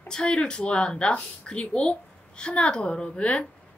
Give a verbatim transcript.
차이를 두어야 한다. 그리고 하나 더 여러분,